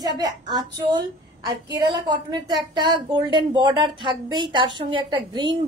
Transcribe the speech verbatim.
যাবে আঁচল আর কেরালা কটনের তো একটা গোল্ডেন বর্ডার থাকবেই, তার সঙ্গে একটা গ্রিন